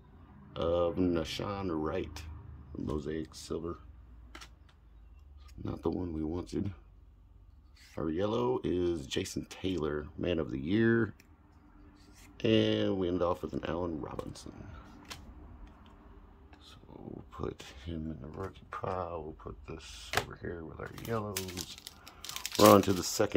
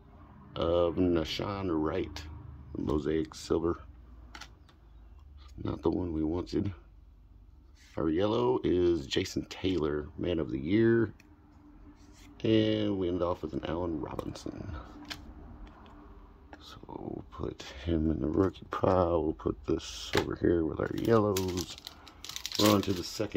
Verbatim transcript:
of Nahshon Wright, Mosaic Silver. Not the one we wanted. Our yellow is Jason Taylor, Man of the Year. And we end off with an Allen Robinson. So we'll put him in the rookie pile. We'll put this over here with our yellows. We're on to the second